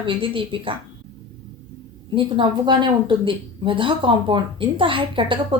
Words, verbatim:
విధి దీపిక, నీకు నవ్వుగానే ఉంటుంది. వెధవ కాంపౌండ్, ఇంత హైట్ కట్టకపోతే